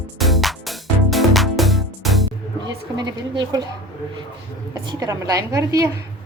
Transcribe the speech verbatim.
इसको मैंने बिल्कुल अच्छी तरह मुलायम कर दिया